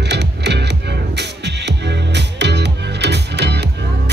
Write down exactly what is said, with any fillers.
(no speech)